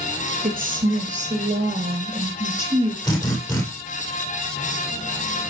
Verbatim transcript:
It sniffs around and continues.